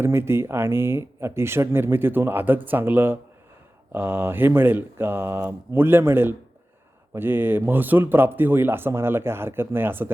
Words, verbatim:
निर्मिती आणि T shirt निर्मितीतून अधिक चांगलं हे मिळेल, मूल्य मिळेल, म्हणजे महसूल प्राप्ती होईल असं म्हणायला काही हरकत नाही असं